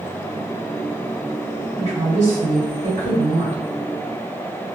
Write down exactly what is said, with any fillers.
Control the speed, it could not.